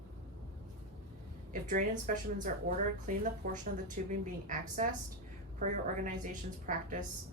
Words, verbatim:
If drain-in specimens are ordered, clean the portion of the tubing being accessed per your organization's practice